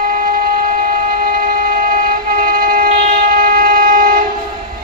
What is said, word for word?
(no speech)